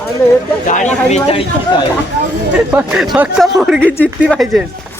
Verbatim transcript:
चाळीस बेचाळीस फक्त पोरगी जितली पाहिजे.